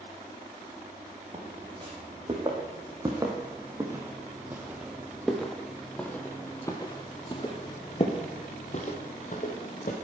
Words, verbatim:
(no speech)